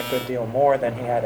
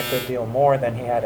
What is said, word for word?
a good deal more than he had